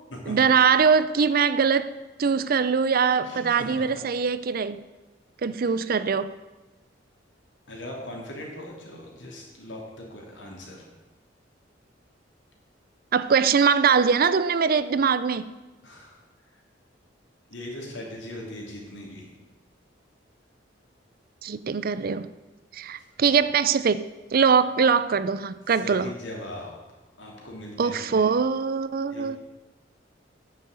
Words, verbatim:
डरा रहे हो कि मैं गलत चूज कर लूं या पता नहीं मेरा सही है कि नहीं, कंफ्यूज कर रहे हो। अगर आप कॉन्फिडेंट हो जो जस्ट लॉक द आंसर। अब क्वेश्चन मार्क डाल दिया ना तुमने मेरे दिमाग में। यही तो स्ट्रेटेजी होती है जीतने की। चीटिंग कर रहे हो। ठीक है, पैसिफिक लॉक लॉक कर दो। हाँ कर दो लॉक। जवाब आपको मिलता है। ओफो।